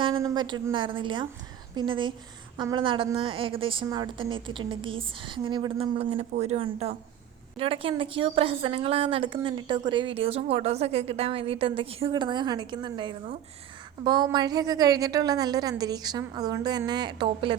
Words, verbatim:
ാനൊന്നും പറ്റിയിട്ടുണ്ടായിരുന്നില്ല. പിന്നെ അതേ നമ്മൾ നടന്ന് ഏകദേശം അവിടെ തന്നെ എത്തിയിട്ടുണ്ട് ഗീസ്. അങ്ങനെ ഇവിടെ നമ്മളിങ്ങനെ പോരുവാണ് കേട്ടോ. ഇവിടേക്ക് എന്തൊക്കെയോ പ്രഹസനങ്ങൾ നടക്കുന്നുണ്ട് കേട്ടോ. കുറേ വീഡിയോസും ഫോട്ടോസൊക്കെ കിട്ടാൻ വേണ്ടിയിട്ട് എന്തൊക്കെയോ കിടന്ന് കാണിക്കുന്നുണ്ടായിരുന്നു. അപ്പോൾ മഴയൊക്കെ കഴിഞ്ഞിട്ടുള്ള നല്ലൊരു അന്തരീക്ഷം, അതുകൊണ്ട് തന്നെ ടോപ്പിൽ